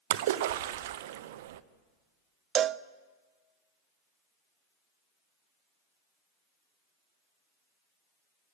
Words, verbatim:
(no speech)